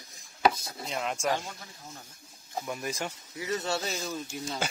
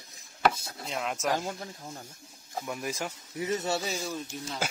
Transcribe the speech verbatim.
यहाँ आचार बन्दैछ भिडियो छ त यो दिनमा